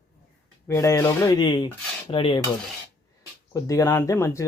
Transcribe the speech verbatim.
వేడయ్యే లోపల ఇది రెడీ అయిపోతుంది. కొద్దిగా నానితే మంచిగా